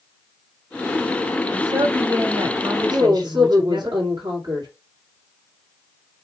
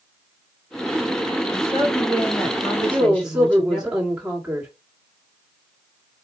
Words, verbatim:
I felt you were in that conversation Still, Silver was never... unconquered.